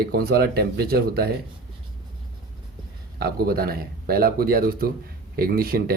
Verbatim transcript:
कौन सा वाला टेम्परेचर होता है आपको बताना है। पहला आपको दिया दोस्तों इग्निशन